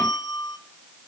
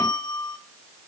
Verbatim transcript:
(no speech)